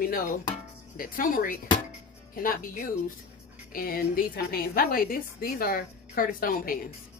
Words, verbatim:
we know that turmeric cannot be used in these kind of pans. By the way, this these are Curtis Stone pans.